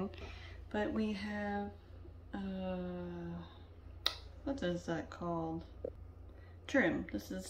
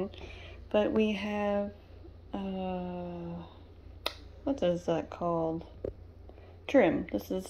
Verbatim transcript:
But we have, uh, what is that called? Trim. This is